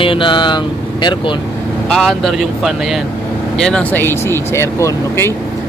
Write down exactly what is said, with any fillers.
Ngayon ng aircon, aandar yung fan na yan. Yan ang sa A C, sa aircon, okay?